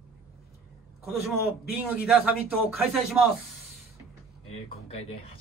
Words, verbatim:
今年もビングギターサミットを開催します。えー、今回で